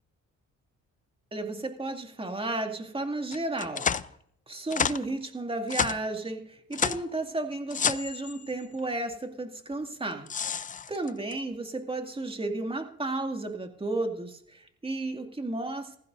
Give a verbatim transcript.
Olha, você pode falar de forma geral sobre o ritmo da viagem e perguntar se alguém gostaria de um tempo extra para descansar. Também você pode sugerir uma pausa para todos e o que mostra